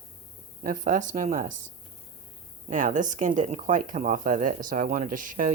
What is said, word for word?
No fuss, no muss. Now, this skin didn't quite come off of it, so I wanted to show